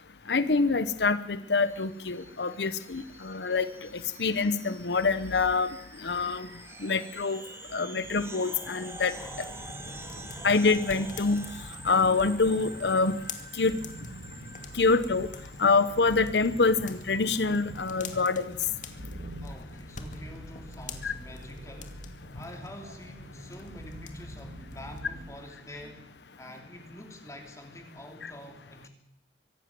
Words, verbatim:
I think I start with uh, Tokyo, obviously. Uh, I like to experience the modern uh, um metro uh, metropoles, and that I did went to uh, went to um, Kyoto, Kyoto uh, for the temples and traditional uh, gardens. Oh, so Kyoto sounds magical. I have seen so many pictures of bamboo forest there, and it looks like something out of a dream.